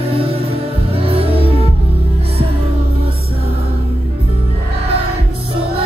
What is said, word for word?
(no speech)